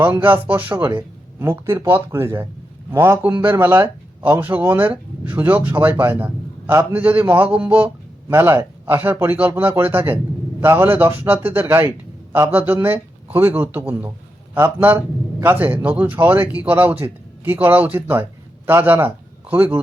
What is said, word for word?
গঙ্গা স্পর্শ করে মুক্তির পথ খুলে যায়। মহাকুম্ভের মেলায় অংশগ্রহণের সুযোগ সবাই পায় না। আপনি যদি মহাকুম্ভ মেলায় আসার পরিকল্পনা করে থাকেন তাহলে দর্শনার্থীদের গাইড আপনার জন্য খুবই গুরুত্বপূর্ণ। আপনার কাছে নতুন শহরে কী করা উচিত কী করা উচিত নয় তা জানা খুবই গুরুত্বপূর্ণ।